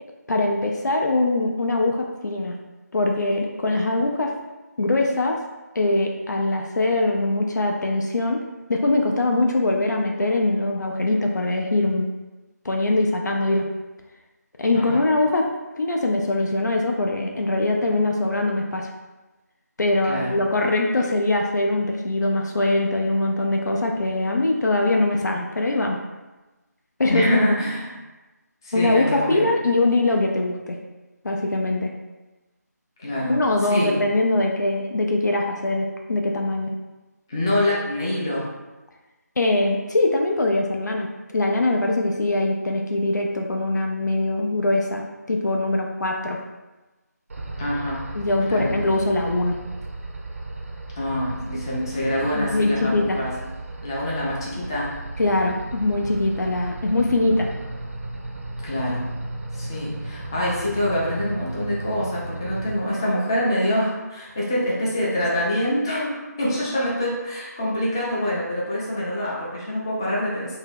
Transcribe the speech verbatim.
para empezar, un, una aguja fina, porque con las agujas gruesas, eh, al hacer mucha tensión, después me costaba mucho volver a meter en los agujeritos para ir poniendo y sacando hilo. En, con una Ajá, aguja fina se me solucionó eso porque en realidad termina sobrándome espacio. Pero lo claro. correcto sería hacer un tejido más suelto y un montón de cosas que a mí todavía no me salen, pero ahí vamos. Pero sí, una Sí, es aguja fina que, y un hilo que te guste, básicamente. claro, Uno o dos, sí. dependiendo de qué, de qué quieras hacer, de qué tamaño. No la de hilo. Eh, sí, también podría ser lana. La lana me parece que sí, ahí tenés que ir directo con una medio gruesa, tipo número cuatro. Ajá, Yo, por claro. ejemplo, uso la uno, Ah, y se, se gradúan así muy las chiquita. agujas. La una es la más chiquita. Claro, es muy chiquita, la, es muy finita. Claro, sí. Ay, sí, tengo que aprender un montón de cosas porque no tengo. Esta mujer me dio esta especie de tratamiento y yo ya me estoy complicando. Bueno, pero por eso me lo da, porque yo no puedo parar de pensar.